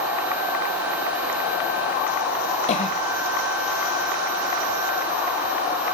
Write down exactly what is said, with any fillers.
(no speech)